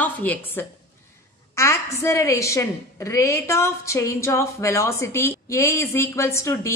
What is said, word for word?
of x. Acceleration, rate of change of velocity, a is equals to d